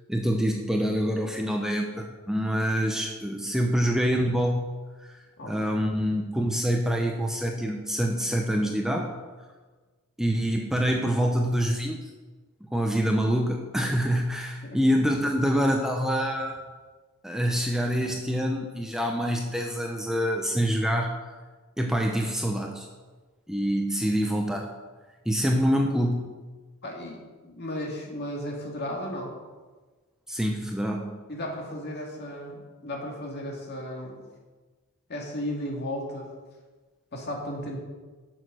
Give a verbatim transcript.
então tive que parar agora ao final da época, mas sempre joguei handball. Um, comecei para aí com sete anos de idade e parei por volta dos vinte, com a vida maluca. E entretanto agora estava a chegar a este ano e já há mais de dez anos a- sem jogar. Epá, e tive saudades e decidi voltar. E sempre no mesmo clube. Pá, e- mas, mas é federado ou não? Sim, federado. E dá para fazer essa, dá para fazer essa, essa ida e volta, passar tanto tempo